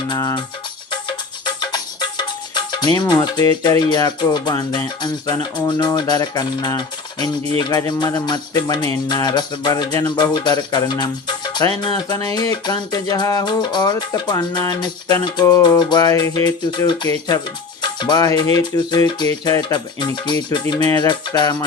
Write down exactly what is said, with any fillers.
Nemo ते चरिया को बांधे अनसन ऊनो दर करना। इंद्रिय गज मद मत बने न रस वर्जन बहुतर करना। सैना सन एकांत जहाहु और तपाना निस्तन को बाह्य हेतु के छब बाह्य हेतु के छय तब इनकी तुति में रखता मन।